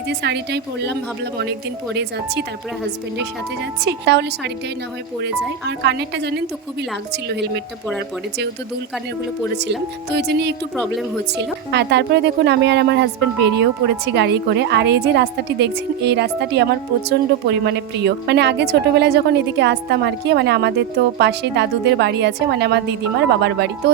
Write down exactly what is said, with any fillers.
যে শাড়িটাই পরলাম, ভাবলাম অনেকদিন পরে যাচ্ছি, তারপরে হাজব্যান্ডের সাথে যাচ্ছি, তাহলে শাড়িটাই না হয় পরে যায়। আর কানেরটা জানেন তো খুবই লাগছিল হেলমেটটা পরার পরে, যেহেতু দুল কানের গুলো পরেছিলাম, তো ওই জন্যই একটু প্রবলেম হচ্ছিল। আর তারপরে দেখুন আমি আর আমার হাজব্যান্ড বেরিয়েও পড়েছি গাড়ি করে। আর এই যে রাস্তাটি দেখছেন, এই রাস্তাটি আমার প্রচন্ড পরিমাণে প্রিয়। মানে আগে ছোটবেলায় যখন এদিকে আসতাম আর কি, মানে আমাদের তো পাশে দাদুদের বাড়ি আছে, মানে আমার দিদিমার বাবার বাড়ি, তো